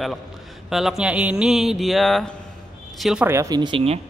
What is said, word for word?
Velg. Velgnya ini dia silver ya finishingnya.